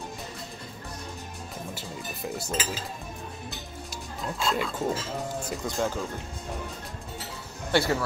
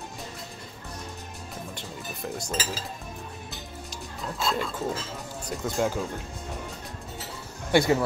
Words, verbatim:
One too many buffets lately. Okay, cool. Let's take this back over. Thanks, good.